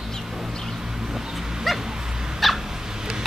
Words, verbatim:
(no speech)